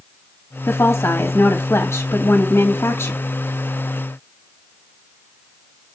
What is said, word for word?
The false eye is not of flesh, but one of manufacture.